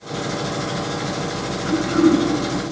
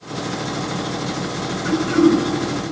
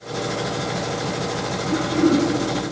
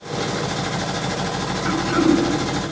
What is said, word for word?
(no speech)